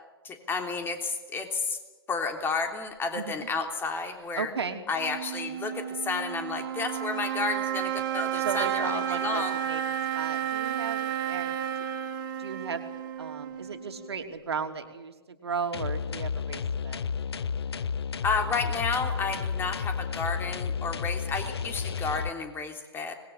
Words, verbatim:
T I mean, it's it's for a garden other than Mhm. outside where Okay. I actually look at the sun and I'm like, "That's where my garden's gonna go, there's So, sun like, there all in, day like, long." designated spot. Do you have and do do you have, um is it just straight in the ground that you used to grow, or do you have a raised bed? Uh, right now, I do not have a garden or raised I used to garden and raised bed.